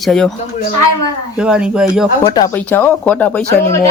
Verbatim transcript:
જો જોવાની કોઈ જો ખોટા પૈસા હો ખોટા પૈસા ની